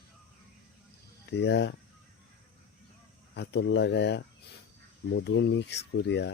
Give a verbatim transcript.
দিয়া হাতর লাগায়া মধু মিক্স করিয়া